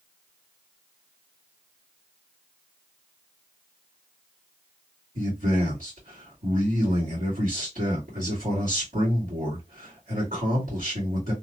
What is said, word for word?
He advanced, reeling at every step as if on a springboard, and accomplishing what that